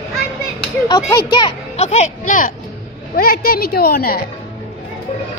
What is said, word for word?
I'm a bit too Okay, big. get. Okay, look. We'll let Demi go on it.